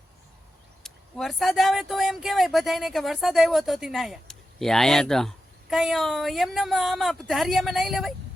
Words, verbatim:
વરસાદ આવે તો એમ કહેવાય બધાને કે વરસાદ આવ્યો તો થી નાયા એ આયા તો કઈ એમને આમાં ધારિયામાં નહીં લેવાય